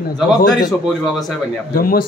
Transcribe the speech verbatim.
जबाबदारी सोपवली बाबासाहेबांनी आपल्याला.